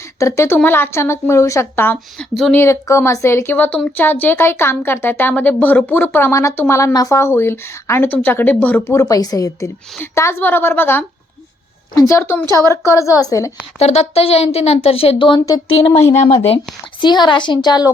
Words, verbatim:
तर ते तुम्हाला अचानक मिळू शकता. जुनी रक्कम असेल किंवा तुमच्या जे काही काम करताय त्यामध्ये भरपूर प्रमाणात तुम्हाला नफा होईल आणि तुमच्याकडे भरपूर पैसे येतील. त्याचबरोबर बघा, जर तुमच्यावर कर्ज असेल तर दत्त जयंतीनंतरचे दोन ते तीन महिन्यामध्ये सिंह राशींच्या लोक